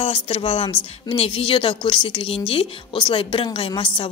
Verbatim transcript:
Араластырып аламыз. Міне видеода көрсетілгендей осылай бірыңғай масса